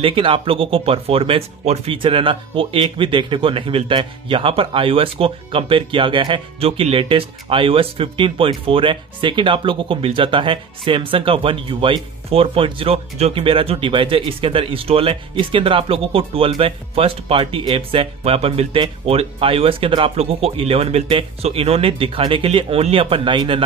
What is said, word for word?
लेकिन आप लोगों को परफॉर्मेंस और फीचर है ना वो एक भी देखने को नहीं मिलता है। यहाँ पर आईओएस को कंपेयर किया गया है जो कि latest iOS fifteen point four है। सेकंड आप लोगों को मिल जाता है सैमसंग का one UI four point zero जो कि मेरा जो डिवाइस है इसके अंदर इंस्टॉल है। इसके अंदर आप लोगों को ट्वेल्व है फर्स्ट पार्टी एप्स है वहां पर मिलते हैं और आईओएस के अंदर आप लोगों को इलेवन मिलते हैं। सो इन्होंने दिखाने के लिए ओनली अपन नाइन